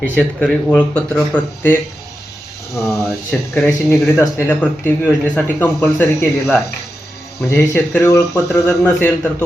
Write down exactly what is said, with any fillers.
हे शेतकरी ओळखपत्र प्रत्येक शेतकऱ्याशी निगडीत असलेल्या प्रत्येक योजनेसाठी कंपल्सरी केलेलं आहे. म्हणजे हे शेतकरी ओळखपत्र जर नसेल तर तो